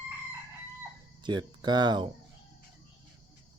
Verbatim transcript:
เจ็ดเก้า